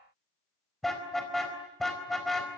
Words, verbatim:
(no speech)